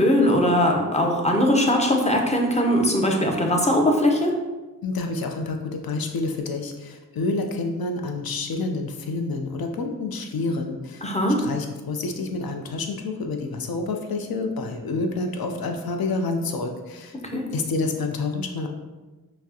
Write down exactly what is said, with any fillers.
Öl oder auch andere Schadstoffe erkennen kann, zum Beispiel auf der Wasseroberfläche? Da habe ich auch ein paar gute Beispiele für dich. Öl erkennt man an schillernden Filmen oder bunten Schlieren. Aha. Streiche vorsichtig mit einem Taschentuch über die Wasseroberfläche. Bei Öl bleibt oft ein farbiger Rand zurück. Okay. Ist dir das beim Tauchen schon mal